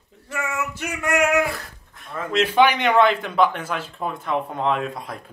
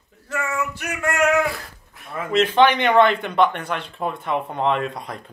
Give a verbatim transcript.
We finally arrived in Butlins, as you can probably tell from our overhype.